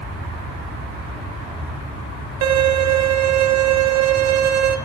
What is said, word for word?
(no speech)